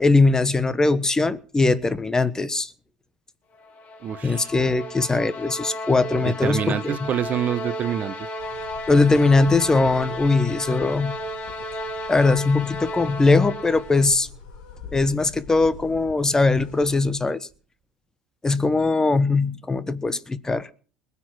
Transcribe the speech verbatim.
eliminación o reducción y determinantes. Uf. Tienes que, que saber de esos cuatro métodos. ¿Determinantes? Porque ¿Cuáles son los determinantes? los determinantes son, uy, eso la verdad es un poquito complejo, pero pues es más que todo como saber el proceso, ¿sabes? Es como, ¿cómo te puedo explicar?